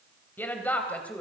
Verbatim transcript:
Get a doctor to